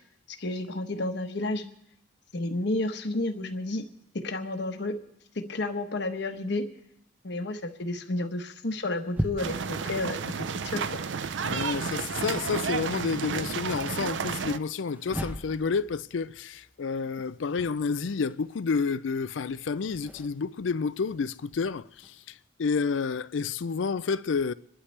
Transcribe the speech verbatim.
Parce que j'ai grandi dans un village, c'est les meilleurs souvenirs où je me dis, c'est clairement dangereux, c'est clairement pas la meilleure idée. Mais moi, ça me fait des souvenirs de fou sur la moto avec mon père, euh, quand j'étais petite, quoi. Ouais, ça, c'est- ça, ça, c'est vraiment des, des bons souvenirs. On sent en plus l'émotion. Et tu vois, ça me fait rigoler parce que, euh, pareil, en Asie, il y a beaucoup de, de- Enfin, les familles, ils utilisent beaucoup des motos, des scooters. Et, euh, et souvent, en fait, euh,